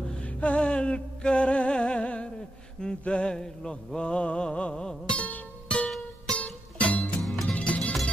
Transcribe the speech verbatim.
el querer de los dos.